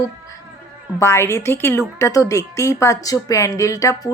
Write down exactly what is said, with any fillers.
বাইরে থেকে লুকটা তো দেখতেই পাচ্ছ, প্যান্ডেলটা পুরো